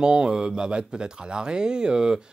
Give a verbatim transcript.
euh, bah, va être peut-être à l'arrêt, euh,